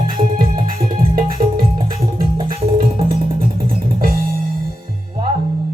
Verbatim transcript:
(no speech)